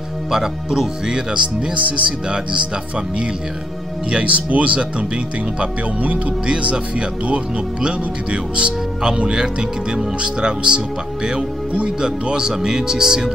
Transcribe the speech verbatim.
para prover as necessidades da família. E a esposa também tem um papel muito desafiador no plano de Deus. A mulher tem que demonstrar o seu papel cuidadosamente, sendo